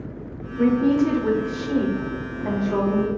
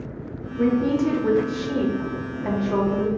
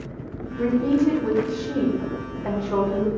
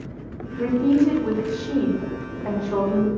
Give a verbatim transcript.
Repeat it with sheep and showing